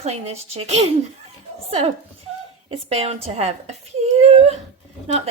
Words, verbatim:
clean this chicken. So it's bound to have a few, not that